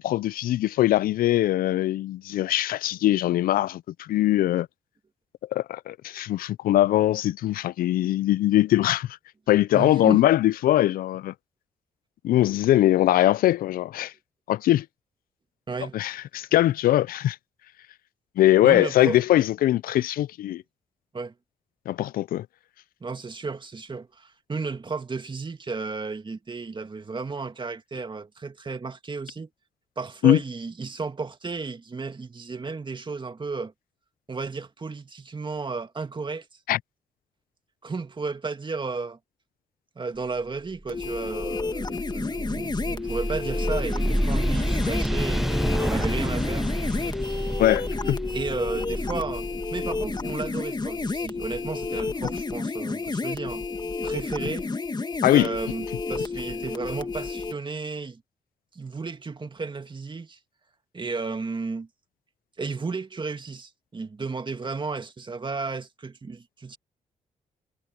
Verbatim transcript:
prof de physique, des fois, il arrivait, euh, il disait, ouais, je suis fatigué, j'en ai marre, j'en peux plus, euh, faut, faut qu'on avance et tout. Enfin, il, il- il était vraiment, enfin, il était vraiment dans le mal des fois et genre, euh, nous, on se disait, mais on n'a rien fait, quoi, genre, tranquille, Ouais. se calme, tu vois. Mais Non, ouais, le c'est vrai que des pro... fois, ils ont comme une pression qui est ouais. importante, ouais. Non, c'est sûr, c'est sûr. Nous, notre prof de physique, euh, il était, il avait vraiment un caractère euh, très, très marqué aussi. Parfois, Mm. il, il s'emportait et il, dit même- il disait même des choses un peu, euh, on va dire, politiquement euh, incorrectes qu'on ne pourrait pas dire euh, euh, dans la vraie vie, quoi, tu vois. euh, On ne pourrait pas dire ça et pourtant, il se passait, il avait rien à faire. Ouais, Et euh, des fois, euh, mais par contre, on l'adorait, ce prof. Honnêtement, c'était le prof, je pense, euh, je veux dire, préféré, ah oui, euh, parce qu'il était vraiment passionné, il, il voulait que tu comprennes la physique et, euh, et il voulait que tu réussisses. Il te demandait vraiment, est-ce que ça va, est-ce que tu, tu